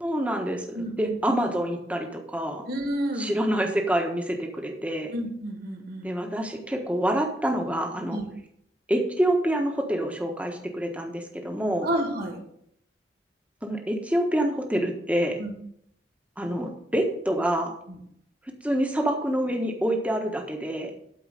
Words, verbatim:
そうなんです。うん。で、アマゾン行ったりとか、うーん。知らない世界を見せてくれて、うん、ふんふんふん。で、私結構笑ったのが、あの、うん。エチオピアのホテルを紹介してくれたんですけどもはいはい。そのエチオピアのホテルって、うん。あの、ベッドがうん。普通に砂漠の上に置いてあるだけで